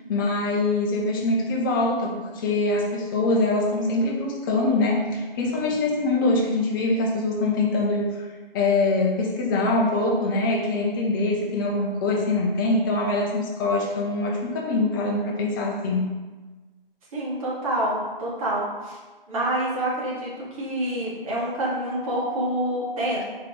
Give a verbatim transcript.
mas é um investimento que volta, porque as pessoas elas estão sempre buscando, né, principalmente nesse mundo hoje que a gente vive, que as pessoas estão tentando, eh, pesquisar um pouco, né, querer entender se tem alguma coisa, se não tem, então a avaliação psicológica é um ótimo caminho, parando para pensar assim. Sim, total, total. Mas eu acredito que é um caminho um pouco